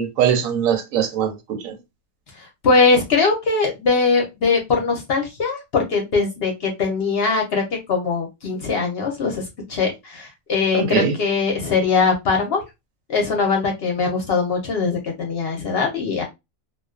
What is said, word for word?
¿Cuáles son las, las que más escuchas? Pues creo que de, de por nostalgia, porque desde que tenía, creo que como quince años los escuché, eh, Ok. creo que sería Paramore. Es una banda que me ha gustado mucho desde que tenía esa edad y